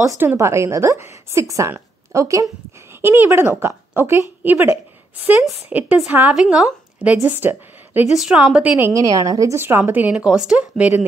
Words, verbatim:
Cost എന്ന് പറയുന്നത് six ആണ്. ഓക്കെ, ഇനി ഇവിടെ നോക്കാം. ഓക്കെ, ഇവിടെ since it is having A register register ആകുമ്പോഴത്തേന് എങ്ങനെയാണ് രജിസ്റ്റർ ആകുമ്പോഴത്തേന് കോസ്റ്റ് വരുന്നില്ല.